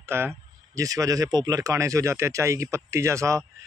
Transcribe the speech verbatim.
है, जिस वजह से पॉपुलर खाने से हो जाते हैं चाय की पत्ती जैसा